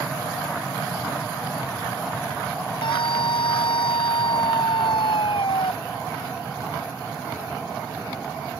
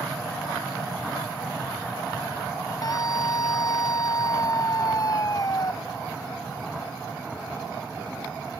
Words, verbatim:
(no speech)